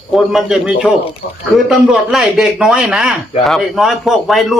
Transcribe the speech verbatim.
คนมันจะมีโชคคือตำรวจไล่เด็กน้อยนะเด็กน้อยพวกวัยรุ่น